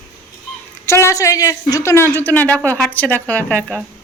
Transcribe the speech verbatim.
চলে আসো, এই যে জুতো না জুতো না দেখো হাঁটছে, দেখো একা একা।